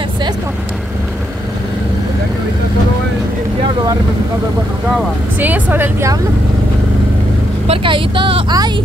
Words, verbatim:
es esto? ¿Verdad que ahorita solo el, el diablo va representando el cuatro K? Sí, solo el diablo. Porque ahí todo hay.